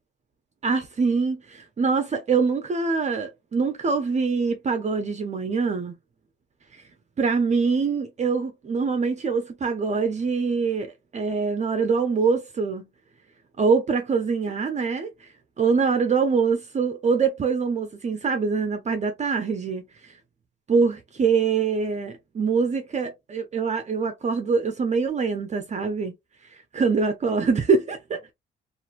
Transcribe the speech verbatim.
Ah, sim. Nossa, eu nunca nunca ouvi pagode de manhã. Pra mim, eu normalmente ouço pagode, eh, na hora do almoço, ou pra cozinhar, né, ou na hora do almoço, ou depois do almoço, assim, sabe, na na parte da tarde. Porque música eu eu a eu acordo eu sou meio lenta, sabe, quando eu acordo.